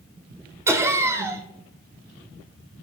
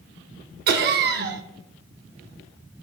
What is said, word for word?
(no speech)